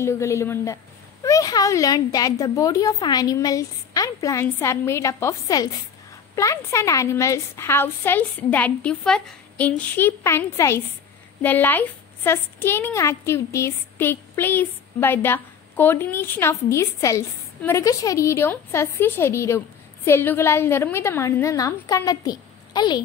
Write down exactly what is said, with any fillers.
We have learned that the body of animals and plants are made up of cells. Plants and animals have cells that differ in shape and size. The life-sustaining activities take place by the coordination of these cells. മൃഗശരീരവും സസ്യശരീരവും സെല്ലുകളാൽ നിർമ്മിതമാണെന്ന് നാം കണ്ടെത്തി അല്ലേ?